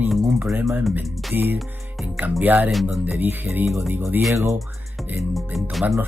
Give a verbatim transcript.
ningún problema en mentir, en cambiar, en donde dije, digo, digo, Diego, en, en tomarnos